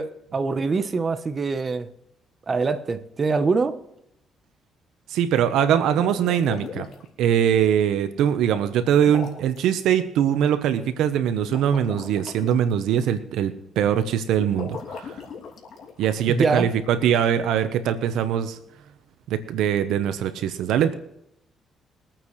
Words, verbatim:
aburridísimo, así que adelante. ¿Tienes alguno? Sí, pero hagam- hagamos una dinámica. Eh, tú, digamos, yo te doy un- el chiste y tú me lo calificas de menos uno a menos diez, siendo menos diez el, el peor chiste del mundo. Y así yo te Ya, califico a ti a ver, a ver qué tal pensamos de, de, de nuestros chistes. Dale.